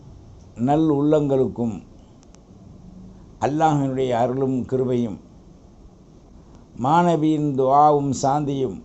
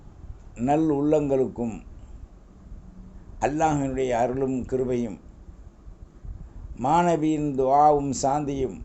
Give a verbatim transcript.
நல் உள்ளங்களுக்கும் அல்லாஹ்வினுடைய அருளும் கிருபையும் மாநபியின் துஆவும் சாந்தியும்